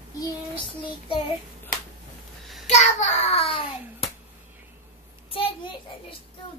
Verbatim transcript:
Years later, come on! Ten years understood.